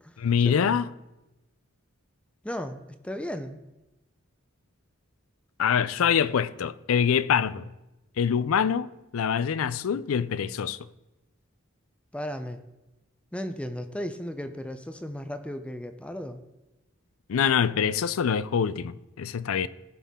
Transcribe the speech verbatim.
Mirá, No, está bien. a ver, yo había puesto el guepardo, el humano, la ballena azul y el perezoso. Párame. No entiendo. ¿Está diciendo que el perezoso es más rápido que el guepardo? No, no, el perezoso lo dejó último. Ese está bien.